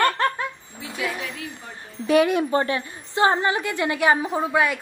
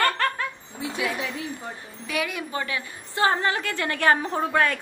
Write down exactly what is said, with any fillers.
which is very important very important so আপোনালোকে যেনেকে আমি সৰু পৰা